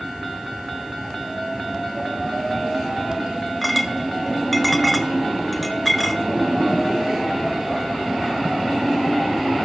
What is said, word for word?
(no speech)